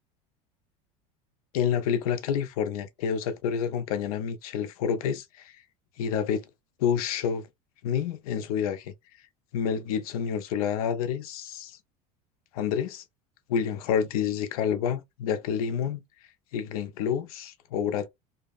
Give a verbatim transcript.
En la película California, ¿qué dos actores acompañan a Michelle Forbes y David Duchovny en su viaje? Mel Gibson y Ursula Andrés, Andrés, William Hurt y Jessica Alba, Jack Lemmon y Glenn Close, o Brad